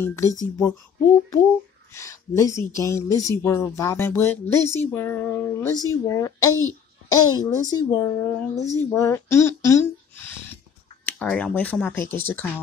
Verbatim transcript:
Lizzie World, whoop whoop. Lizzie Gang, Lizzie World, vibing with Lizzie World, Lizzie World, hey, hey, Lizzie World, Lizzie World, mm-mm. Alright, I'm waiting for my package to come.